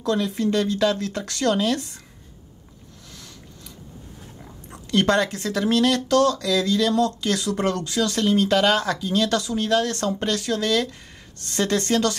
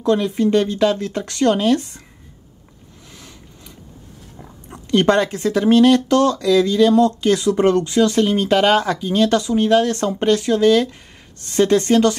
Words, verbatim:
con el fin de evitar distracciones. Y para que se termine esto, eh, diremos que su producción se limitará a quinientas unidades a un precio de setecientos